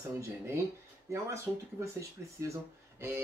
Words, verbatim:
de Enem, e é um assunto que vocês precisam é,